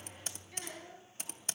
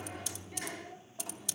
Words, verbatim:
(no speech)